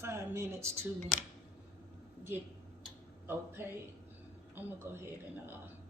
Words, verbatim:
five minutes to get opaque. I'm gonna go ahead and uh